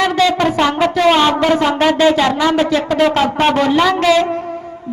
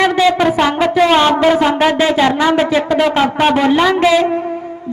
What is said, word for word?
ਦੇ ਪ੍ਰਸੰਗ ਚੋਂ ਆਪ ਗੁਰ ਸੰਗਤ ਦੇ ਚਰਨਾਂ ਵਿੱਚ ਇੱਕ ਦੋ ਕਵਿਤਾ ਬੋਲਾਂਗੇ।